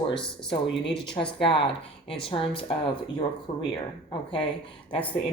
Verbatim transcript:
So you need to trust God in terms of your career, okay? That's the